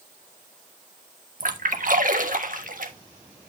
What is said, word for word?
(no speech)